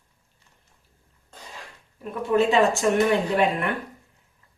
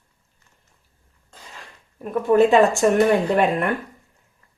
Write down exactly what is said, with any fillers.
നമുക്ക് പുളി തിളച്ചൊന്ന് വെന്ത് വരണം.